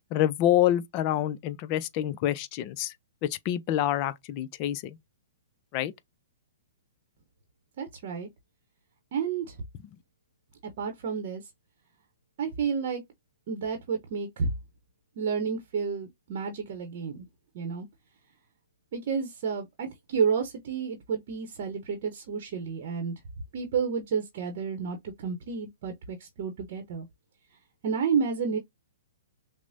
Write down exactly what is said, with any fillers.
revolve around interesting questions which people are actually chasing, right? That's right. And apart from this, I feel like that would make learning feel magical again, you know, because uh, I think curiosity, it would be celebrated socially, and people would just gather not to complete but to explore together. And I imagine it